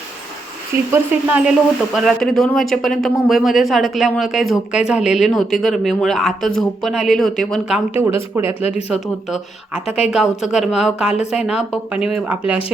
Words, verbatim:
Sleeper सीटनं आलेलं होतं, पण रात्री दोन वाजेपर्यंत मुंबईमध्येच अडकल्यामुळे काही झोप काही झालेली नव्हती गरमीमुळे. आता झोप पण आलेली होती, पण काम तेवढंच पुण्यातलं दिसत होतं. आता काही गावचं गरम कालच आहे ना पप्पाने आपल्या